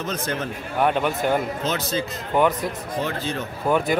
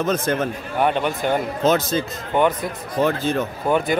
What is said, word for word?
double seven हाँ double seven four six four six four zero four zero